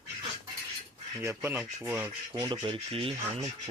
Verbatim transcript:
எப்போ நான் கூண்டை பெருக்கி ஒன்றும்